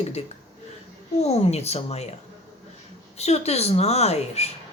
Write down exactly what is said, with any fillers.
Дык-дык. Умница моя, все ты знаешь.